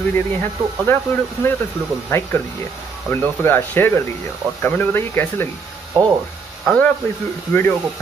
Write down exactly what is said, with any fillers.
भी दे दिए हैं। तो अगर आपको वीडियो पसंद आई तो इस वीडियो को लाइक कर दीजिए, अपने दोस्तों के साथ शेयर कर दीजिए और कमेंट में बताइए कैसी लगी। और अगर आप इस वीडियो को